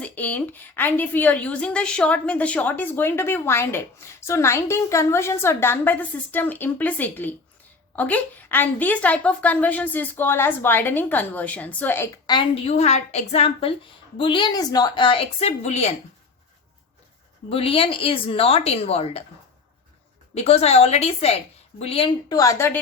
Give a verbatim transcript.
end, and if you are using the short, mean the short is going to be winded. So nineteen conversions are done by the system implicitly. Okay, and these type of conversions is called as widening conversion. So and you had example, boolean is not uh, except boolean boolean is not involved, because I already said boolean to other data